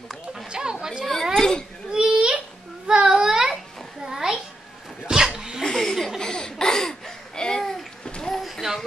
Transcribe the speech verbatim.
Watch out, watch out. Three, four, five. No.